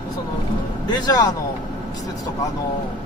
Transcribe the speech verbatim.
そのレジャーの季節とか、あの